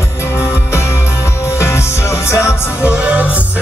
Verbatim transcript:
Sometimes the world